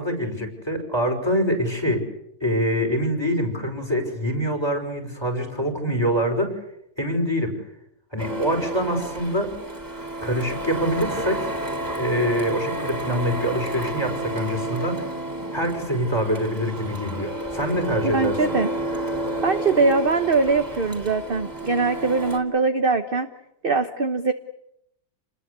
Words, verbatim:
da gelecekti. Arda ile eşi e, emin değilim. Kırmızı et yemiyorlar mıydı? Sadece tavuk mu yiyorlardı? Emin değilim. Hani o açıdan aslında karışık yapabilirsek e, o şekilde planlayıp bir alışverişini yapsak öncesinden herkese hitap edebilir gibi geliyor. Sen ne tercih edersin? Bence de. Bence de ya ben de öyle yapıyorum zaten. Genellikle böyle mangala giderken biraz kırmızı